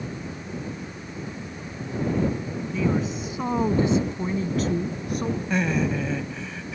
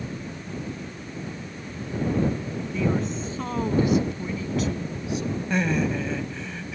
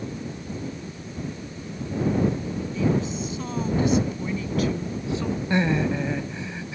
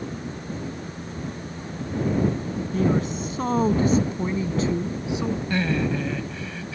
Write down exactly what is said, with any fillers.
They are so disappointing too. So